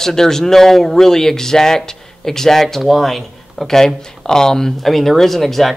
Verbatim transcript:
So there's no really exact exact line. Okay, um, I mean there is an exact